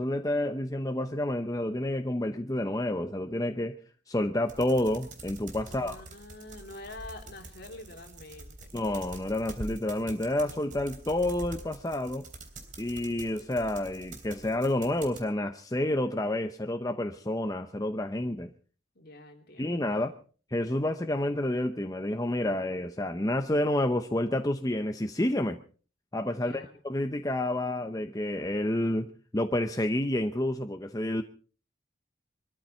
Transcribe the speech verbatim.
Tú le estás diciendo básicamente, o sea, tú tienes que convertirte de nuevo, o sea, tú tienes que soltar todo en tu pasado. No, no, no era nacer literalmente. No, no era nacer literalmente, era soltar todo del pasado y, o sea, y que sea algo nuevo, o sea, nacer otra vez, ser otra persona, ser otra gente. Ya entiendo. Y nada, Jesús básicamente le dio el tip, me dijo, mira, eh, o sea, nace de nuevo, suelta tus bienes y sígueme. A pesar de que lo criticaba, de que él lo perseguía incluso, porque ese día él